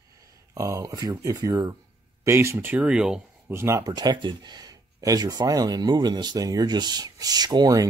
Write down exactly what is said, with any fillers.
Uh, if your if your base material was not protected, as you're filing and moving this thing, you're just scoring